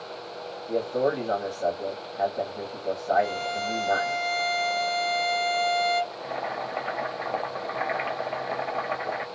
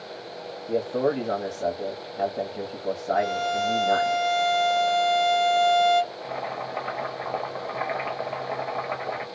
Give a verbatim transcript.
The authorities on this subject have been heretofore cited only none.